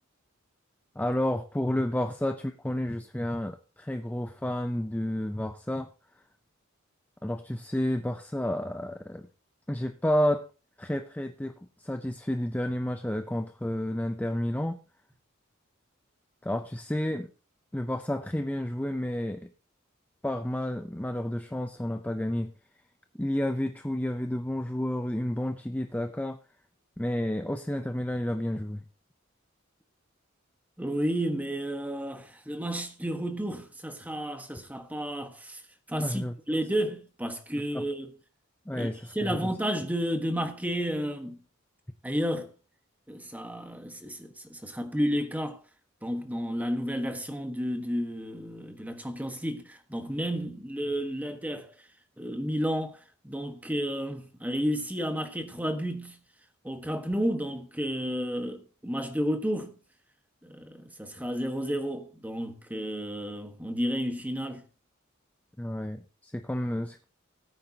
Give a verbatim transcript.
Alors, pour le Barça, tu me connais, je suis un très gros fan de Barça. Alors, tu sais, Barça, euh, j'ai pas très très été satisfait du dernier match euh, contre euh, l'Inter Milan. Car tu sais, le Barça a très bien joué, mais par mal- malheur de chance, on n'a pas gagné. Il y avait tout, il y avait de bons joueurs, une bonne tiki-taka, mais aussi l'Inter Milan, il a bien joué. Oui, mais euh, le match de retour, ça sera, ça sera pas Ah, facile je- pour les deux parce que ça sera- euh, ouais, ça c'est sera difficile. l'avantage de, de marquer euh, ailleurs. Euh, Ça, c'est- c'est- ça, ça sera plus le cas donc dans la nouvelle version de, de, de la Champions League. Donc même le l'Inter euh, Milan donc euh, a réussi à marquer trois buts au Camp Nou donc euh, au match de retour. Ça sera zéro zéro. Donc, euh, on dirait une finale. Ouais, c'est comme,